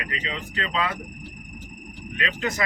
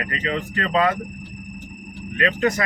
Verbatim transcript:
ठीक है। उसके बाद लेफ्ट साइड